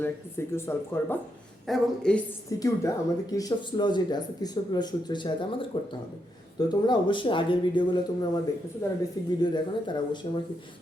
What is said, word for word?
একটা CQ solve করবা এবং এই সিকিউটা আমাদের কিরশফস ল যেটা আছে কিরশফস ল সূত্রের সাহায্যে আমাদের করতে হবে। তো তোমরা অবশ্যই আগের ভিডিওগুলো তোমরা আমার দেখেছো, যারা বেসিক ভিডিও দেখো না তারা অবশ্যই আমাকে